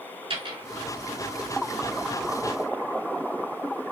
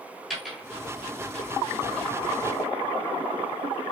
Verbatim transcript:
(no speech)